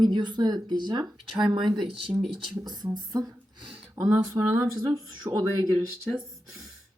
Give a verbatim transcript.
videosunu editleyeceğim. Bir çay mayı da içeyim, bir içim ısınsın. Ondan sonra ne yapacağız? Şu odaya girişeceğiz.